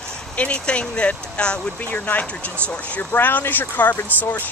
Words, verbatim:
anything that uh, would be your nitrogen source. Your brown is your carbon source.